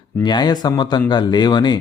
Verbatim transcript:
న్యాయసమ్మతంగా లేవని